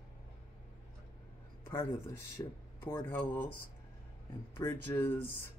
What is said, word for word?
part of the ship, portholes and bridges.